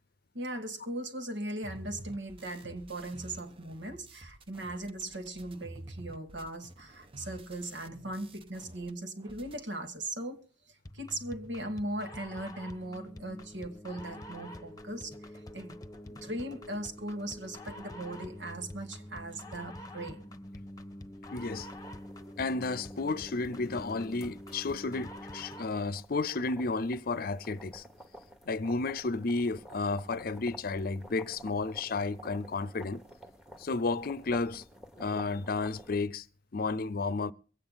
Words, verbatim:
Yeah, the schools was really underestimate than the importances of movements. Imagine the stretching break, yogas, circles, and the fun fitness games as between the classes. So kids would be a more alert and more uh, cheerful and more focused. A dream uh, school was respect the body as much as the brain. Yes, and the sport shouldn't be the only show shouldn't sh- uh, sports shouldn't be only for athletics. Like movement should be uh, for every child, like big, small, shy, and confident. So walking clubs, uh, dance breaks, morning warm up,